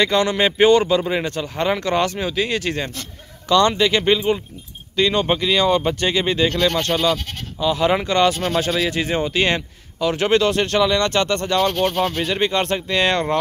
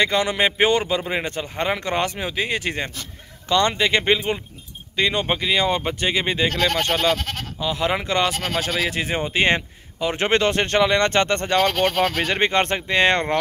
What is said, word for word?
कानों में प्योर बर्बरी नस्ल हरण क्रॉस में होती है ये चीज़ें। कान देखें बिल्कुल तीनों बकरियां और बच्चे के भी देख ले माशाल्लाह हरण क्रॉस में माशाल्लाह ये चीज़ें होती हैं। और जो भी दोस्त इंशाल्लाह लेना चाहता है सजावल गोट फार्म विजिट भी कर सकते हैं। और